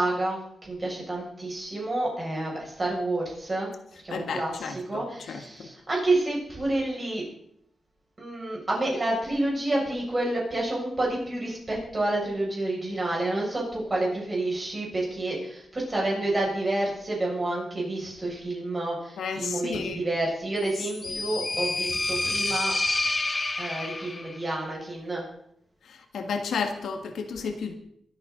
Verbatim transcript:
saga che mi piace tantissimo è, vabbè, Star Wars, perché è Eh un beh, classico, certo, certo. anche se pure lì mm, a me la trilogia prequel piace un po' di più rispetto alla trilogia originale. Non so tu quale preferisci, perché forse avendo età diverse abbiamo anche visto i film Eh in momenti sì, diversi. Io ad eh esempio sì. ho visto prima eh, i film di Anakin. Eh beh, certo, perché tu sei più